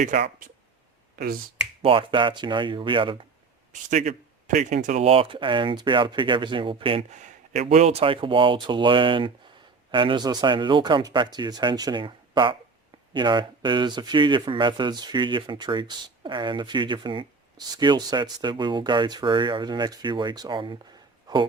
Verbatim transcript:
pickup is like that, you know, you'll be able to stick a pick into the lock and be able to pick every single pin. It will take a while to learn, and as I was saying, it all comes back to your tensioning. But, you know, there's a few different methods, a few different tricks, and a few different skill sets that we will go through over the next few weeks on hook.